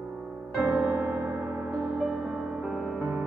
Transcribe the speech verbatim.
(no speech)